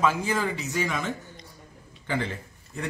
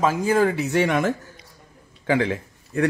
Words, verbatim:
ഭംഗിയുള്ള ഒരു ഡിസൈൻ ആണ്. കണ്ടില്ലേ, ഇതിന്റെ